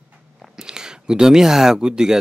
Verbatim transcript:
gudoomiyaha guddiga